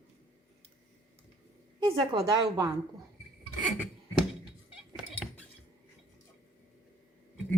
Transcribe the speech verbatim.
І закладаю в банку.